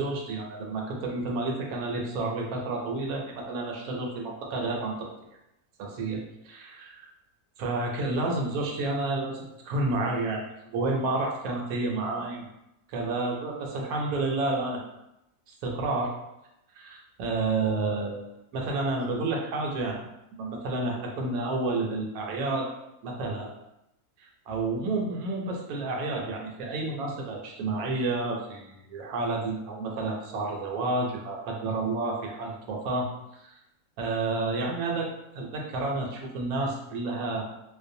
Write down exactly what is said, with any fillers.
زوجتي يعني لما كنت مثل ما قلت لك انا لي صار لي فتره طويله مثلا اشتغل في منطقه لها منطقتي اساسيه، فكان لازم زوجتي انا تكون معي يعني وين ما رحت كانت هي معي كذا، بس الحمد لله الان استقرار. أه مثلا انا بقول لك حاجه يعني مثلا احنا كنا اول بالاعياد مثلا، او مو مو بس بالاعياد يعني في اي مناسبه اجتماعيه، في حاله او مثلا صار زواج لا قدر الله في حاله وفاه، آه يعني هذا اتذكر انا تشوف الناس كلها